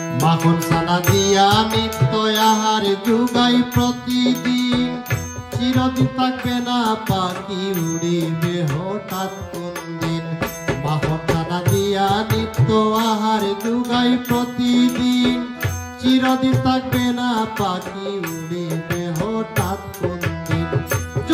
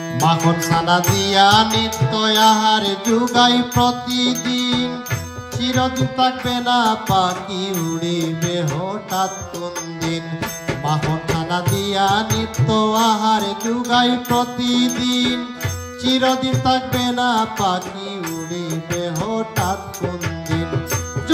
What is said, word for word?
মাখন সানা দিয়া নিত্য আহার যুগাই প্রতিদিন চিরদিন থাকবে না পাখি উড়িবে হঠাৎ কোনদিন মাখন সানা দিয়া নিত্য আহার যুগাই প্রতিদিন চিরদিন থাকবে না পাখি উড়িবে হঠাৎ কোনদিন